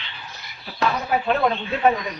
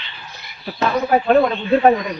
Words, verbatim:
काय थोडे वाटत उधर काय वाटत